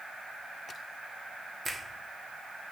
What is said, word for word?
(no speech)